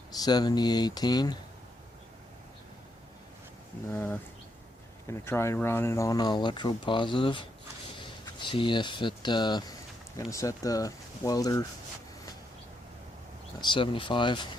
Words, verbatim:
seventy eighteen. Uh, gonna try running it on an electrode positive. See if it. Uh, gonna set the welder at seventy-five.